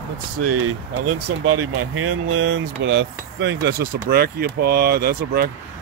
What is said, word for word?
Let's see. I lent somebody my hand lens, but I think that's just a brachiopod. That's a brach.